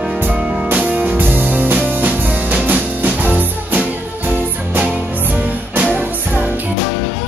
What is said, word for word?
(no speech)